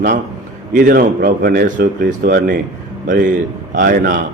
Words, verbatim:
ఈ దినం ప్రభువైన యేసుక్రీస్తు వారిని మరి ఆయన